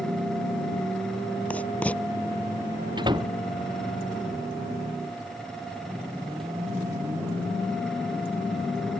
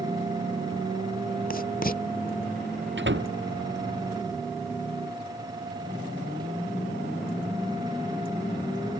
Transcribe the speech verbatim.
(no speech)